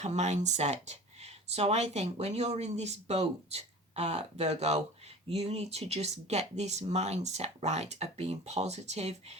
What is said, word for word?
a mindset. So I think when you're in this boat, uh, Virgo, you need to just get this mindset right of being positive,